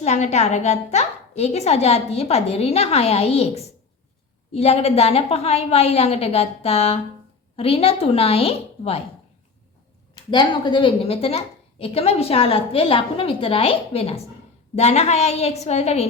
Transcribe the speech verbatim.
ළඟට අරගත්තා. ඒකේ සජාතීය පදේ ඍණ හයයි x. ඊළඟට ධන පහයි y ළඟට ගත්තා. ඍණ තුනයි y. දැන් මොකද වෙන්නේ? මෙතන එකම විශාලත්වයේ ලකුණ විතරයි වෙනස්. ධන හයයි x වලට ඍණ